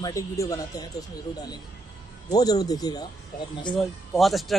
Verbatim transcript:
video बनाते हैं तो उसमें जरूर डालेंगे, वो जरूर देखिएगा, बहुत मस्त, बहुत एक्स्ट्रा